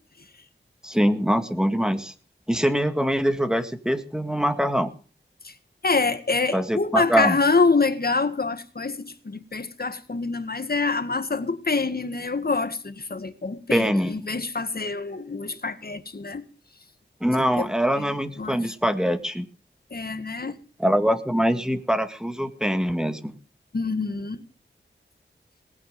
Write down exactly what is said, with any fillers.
Sim, nossa, bom demais. E você me recomenda jogar esse pesto no macarrão? É, é Fazer com o macarrão. macarrão legal que eu acho com esse tipo de pesto que eu acho que combina mais é a massa do penne, né? Eu gosto de fazer com o penne, em Penne. vez de fazer o, o espaguete, né? Porque Não, o ela não é penne muito fã de mais, espaguete. é, né? Ela gosta mais de parafuso ou penne mesmo. Uhum.